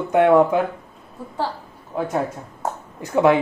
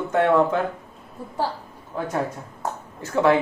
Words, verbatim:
कुत्ता है वहां पर कुत्ता। अच्छा अच्छा, इसका भाई